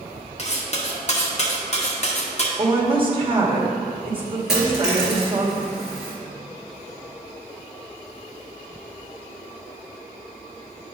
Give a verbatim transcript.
Oh, I must have it. It's the first time I saw it.